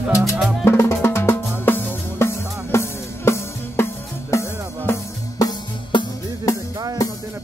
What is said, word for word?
(no speech)